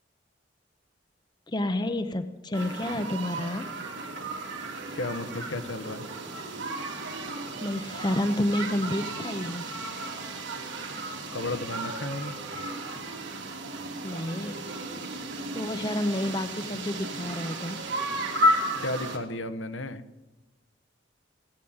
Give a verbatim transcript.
क्या है ये सब? चल क्या रहा है तुम्हारा? क्या मतलब क्या चल रहा है? भाई सारा तुमने एकदम देख पाई है। कपड़ा तो पहन रखा है। नहीं तो वो शर्म नहीं, बाकी सब जो दिखा रहे थे। क्या दिखा दिया अब मैंने?